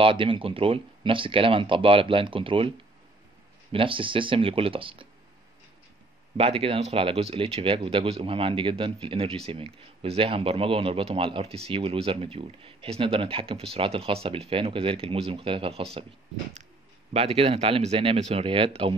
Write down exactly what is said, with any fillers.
على الديمن كنترول، ونفس الكلام هنطبقه على بلايند كنترول بنفس السيستم لكل تاسك. بعد كده هندخل على جزء الاتش فاك، وده جزء مهم عندي جدا في الانرجي سيفنج، وازاي هنبرمجه ونربطه مع الار تي سي والويزر مديول بحيث نقدر نتحكم في السرعات الخاصه بالفان وكذلك المودز المختلفه الخاصه بيه. بعد كده هنتعلم ازاي نعمل سيناريوهات او